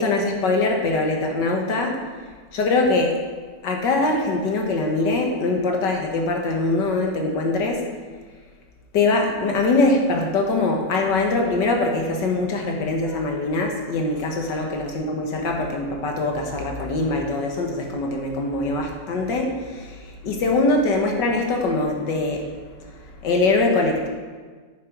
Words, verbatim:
Esto no es spoiler, pero El Eternauta, yo creo que a cada argentino que la mire, no importa desde qué parte del mundo donde te encuentres, te va, a mí me despertó como algo adentro, primero porque se hacen muchas referencias a Malvinas, y en mi caso es algo que lo siento muy cerca porque mi papá tuvo que hacerla con I M A y todo eso, entonces como que me conmovió bastante. Y segundo, te demuestran esto como de el héroe colectivo.